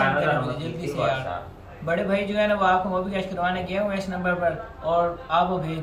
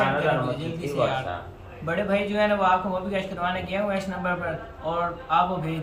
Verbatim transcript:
जल्दी से यार। बड़े भाई जो है ना वो आपको वो भी कैश करवाने गए हुए इस नंबर पर और आप वो भेज